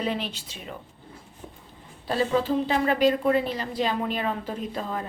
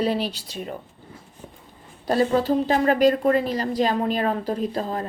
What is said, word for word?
L N H three ও। তাহলে প্রথমটা আমরা বের করে নিলাম যে অ্যামোনিয়ার অন্তর্হিত হওয়ার